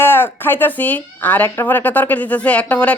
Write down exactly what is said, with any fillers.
খাইতেছি আর একটা পর একটা তরকারি দিতেছে, একটা পরে